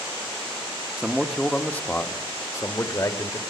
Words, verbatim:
Some were killed on the spot, some were dragged into